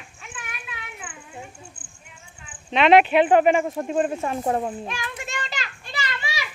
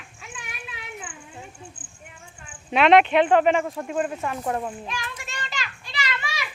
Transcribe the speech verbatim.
না না খেলতে হবে না, সত্যি করে স্নান করাবো আমি।